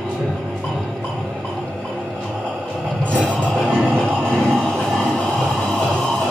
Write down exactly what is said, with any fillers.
(no speech)